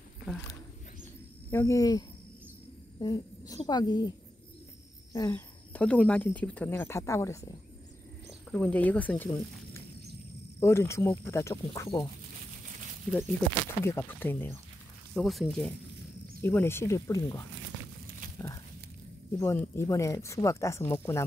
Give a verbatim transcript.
아, 여기 수박이 도둑을 맞은 뒤부터 내가 다 따버렸어요. 그리고 이제 이것은 지금 어른 주먹보다 조금 크고 이거, 이것도 두 개가 붙어 있네요. 이것은 이제 이번에 씨를 뿌린 거. 아, 이번, 이번에 수박 따서 먹고 나면